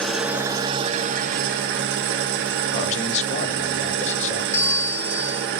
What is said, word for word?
Tarzan the Squad.